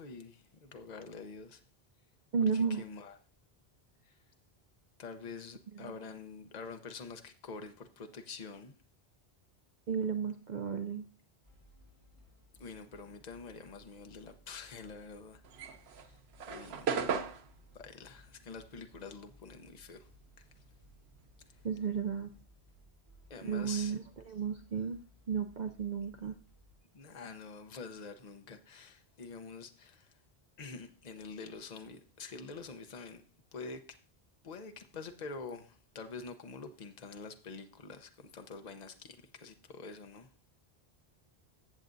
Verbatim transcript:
y rogarle a Dios, porque qué No, mal. Tal vez habrán, habrán personas que cobren por protección. sí, lo más probable. Uy, no, pero a mí también me haría más miedo el de la la verdad. Baila. Es que en las películas lo ponen muy feo. Es verdad. Y Pero además, bueno, esperemos que no pase nunca. nada, no va a pasar nunca. Digamos, en el de los zombies. Es que el de los zombies también puede que, puede que pase, pero tal vez no como lo pintan en las películas, con tantas vainas químicas y todo eso, ¿no?